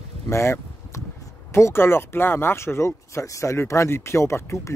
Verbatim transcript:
Mais pour que leur plan marche, eux autres, ça, ça leur prend des pions partout. Puis